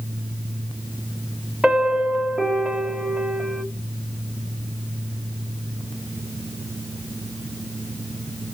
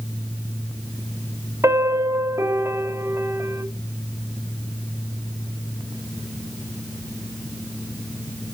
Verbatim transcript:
(no speech)